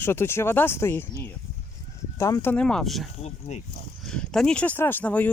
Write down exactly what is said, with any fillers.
Що, тут ще вода стоїть? Ні. Там то нема вже. Клубника. Та нічого страшного,